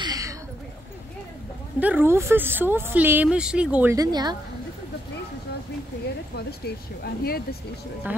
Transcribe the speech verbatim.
The roof is so flamishly golden, yeah. And this is the place which was being created for the stage show. And here the stage show is.